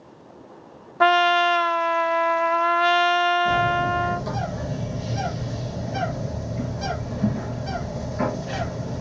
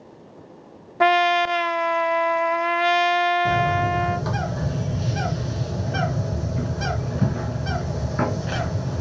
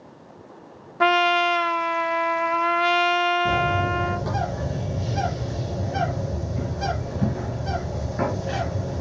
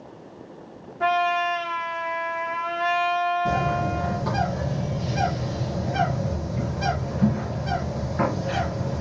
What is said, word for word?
(no speech)